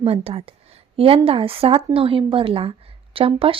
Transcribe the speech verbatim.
म्हणतात. यंदा सात नोव्हेंबरला चंपा